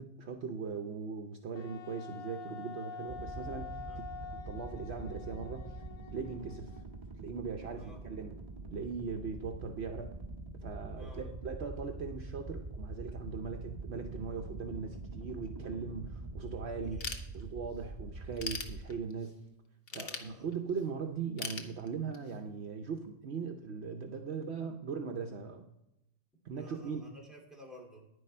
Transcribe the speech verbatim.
شاطر و- و- ومستواه العلمي كويس وبيذاكر وبيجيب درجات حلوه، بس مثلا تيجي تطلعه في الاذاعه المدرسيه مره تلاقيه بينكسف، تلاقيه ما بيبقاش عارف اه يتكلم، تلاقيه بيتوتر بيعرق. اه فتلاقي تلاقي طالب تاني مش شاطر ومع ذلك عنده الملكه ملكه ان هو يقف قدام الناس الكتير ويتكلم وصوته عالي وصوته واضح ومش خايف ومش هايب الناس. فالمفروض كل المهارات دي يعني نتعلمها، يعني يشوف مين ال- ده, ده, ده بقى دور المدرسه، انك تشوف اه اه مين. انا شايف كده برضو.